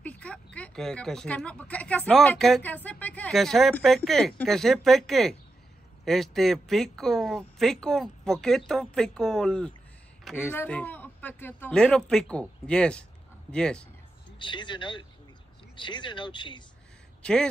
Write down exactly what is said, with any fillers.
Pica, que, que, que, que, sí. que, no, que, que se no, peque, que, que se peque. Que se peque, que se peque. Este, pico, pico, poquito, pico, este. Little, poquito. Little pico, yes, yes. Cheese or no, cheese or no cheese? Cheese.